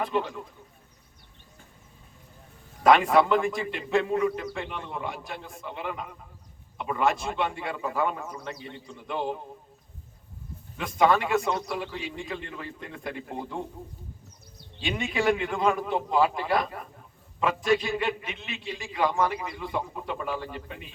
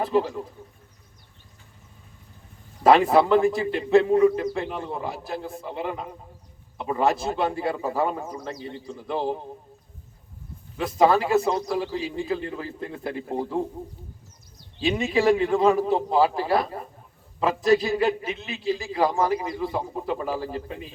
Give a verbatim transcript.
దానికి సంబంధించి డెబ్బై మూడు డెబ్బై నాలుగో రాజ్యాంగ సవరణ అప్పుడు రాజీవ్ గాంధీ గారు ప్రధానమంత్రి ఉండగా ఏదైతున్నదో స్థానిక సంస్థలకు ఎన్నికలు నిర్వహిస్తేనే సరిపోదు, ఎన్నికల నిర్వహణతో పాటుగా ప్రత్యేకంగా ఢిల్లీకి వెళ్ళి గ్రామానికి నిధులు సమకూర్చబడాలని చెప్పని